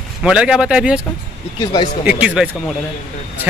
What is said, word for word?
Model क्या बताया भैया इसका? इक्कीस बाईस का इक्कीस बाईस का मॉडल है।